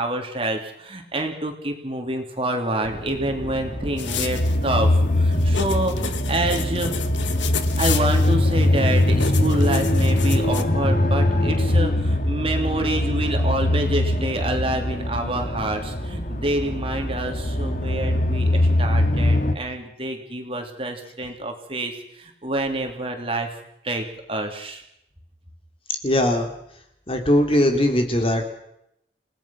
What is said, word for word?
ourselves and to keep moving forward even when things get tough. So, as uh, I want to say that school life may be over, but its uh, memories will always stay alive in our hearts. They remind us where we started and they give us the strength of faith whenever life takes us. Yeah, I totally agree with you that.